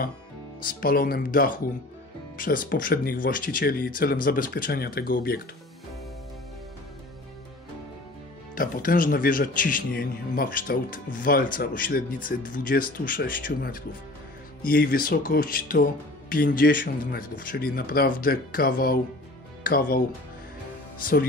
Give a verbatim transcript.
spalonym dachu przez poprzednich właścicieli celem zabezpieczenia tego obiektu. Ta potężna wieża ciśnień ma kształt walca o średnicy dwudziestu sześciu metrów. Jej wysokość to pięćdziesiąt metrów, czyli naprawdę kawał, kawał solidny.